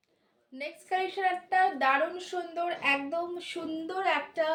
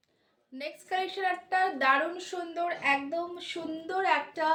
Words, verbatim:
next collection একটা দারুণ সুন্দর, একদম সুন্দর একটা